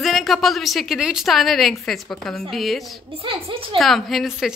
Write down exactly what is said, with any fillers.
Gözlerin kapalı bir şekilde üç tane renk seç bakalım. Bir. Bir sen seç. Tamam, henüz seç.